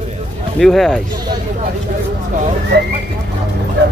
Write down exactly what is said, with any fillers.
Mil reais.